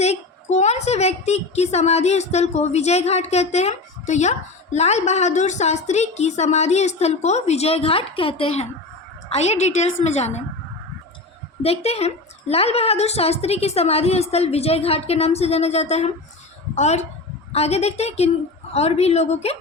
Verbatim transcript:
से कौन से व्यक्ति की समाधि स्थल को विजय घाट कहते हैं? तो यह लाल बहादुर शास्त्री की समाधि स्थल को विजय घाट कहते हैं। आइए डिटेल्स में जानें। देखते हैं, लाल बहादुर शास्त्री की समाधि स्थल विजय घाट के नाम से जाना जाता है। और आगे देखते हैं किन और भी लोगों के